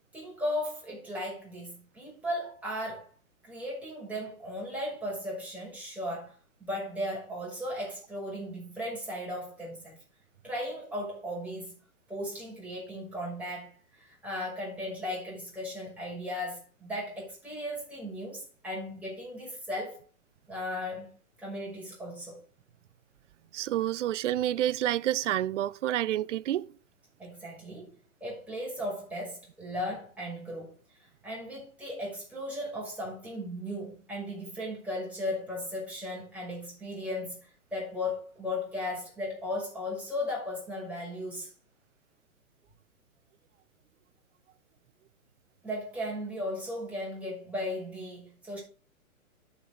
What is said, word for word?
Think of it like this: people are creating them online perception, sure, but they are also exploring different side of themselves, trying out hobbies, posting, creating contact, uh, content like discussion ideas that experience the news and getting the self uh, communities also. So, social media is like a sandbox for identity. Exactly, a place of test, learn, and grow. And with the explosion of something new and the different culture, perception, and experience that work broadcast, that also also the personal values that can be also can get by the social